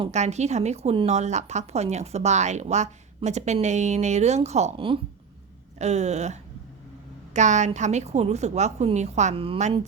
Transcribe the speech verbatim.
ของการที่ทำให้คุณนอนหลับพักผ่อนอย่างสบายหรือว่ามันจะเป็นในในเรื่องของเอ่อการทำให้คุณรู้สึกว่าคุณมีความมั่น